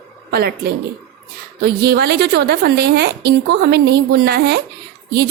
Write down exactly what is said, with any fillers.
पलट लेंगे। तो ये वाले जो चौदह फंदे हैं इनको हमें नहीं बुनना है,